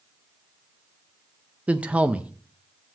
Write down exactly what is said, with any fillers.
Then tell me.